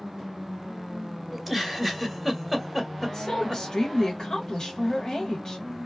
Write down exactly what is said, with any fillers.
So extremely accomplished for her age.